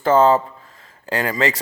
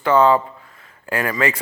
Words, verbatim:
stop, and it makes